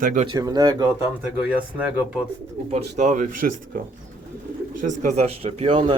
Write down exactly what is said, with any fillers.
Tego ciemnego, tamtego jasnego, pod, upocztowy, wszystko. Wszystko zaszczepione.